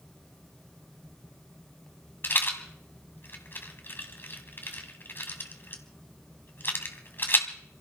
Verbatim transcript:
(no speech)